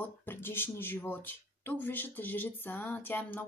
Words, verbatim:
от предишни животи. Тук висшата жрица, тя е много